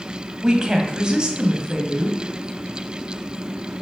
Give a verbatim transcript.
We can't resist them if they do.